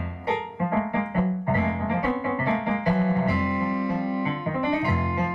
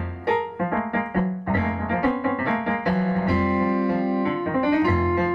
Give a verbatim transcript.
(no speech)